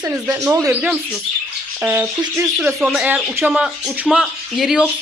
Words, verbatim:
de ne oluyor biliyor musunuz? Ee, kuş bir süre sonra eğer uçama uçma yeri yok